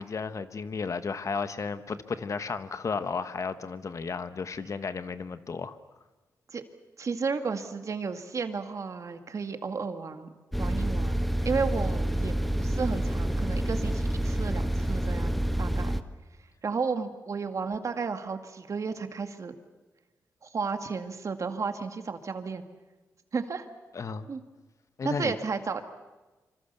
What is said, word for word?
间和精力了，就还要先不不停的上课，然后还要怎么怎么样，就时间感觉没那么多。就其实如果时间有限的话，可以偶尔玩玩一玩，因为我也不是很长，可能一个星期一次两次这样大概。然后我我也玩了大概有好几个月才开始花钱，舍得花钱去找教练。嗯，但是也才找